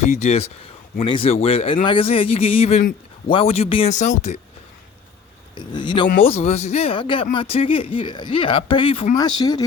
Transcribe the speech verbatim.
he just, when they said, where, and like I said, you can even, why would you be insulted? You know, most of us, yeah, I got my ticket. Yeah, yeah, I paid for my shit.